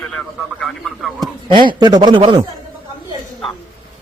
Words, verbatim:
ഏ കേട്ടോ പറഞ്ഞു പറഞ്ഞു